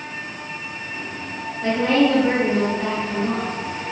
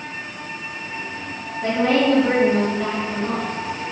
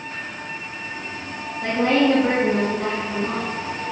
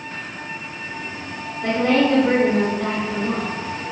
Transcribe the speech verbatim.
Like laying a burden on the back of a moth.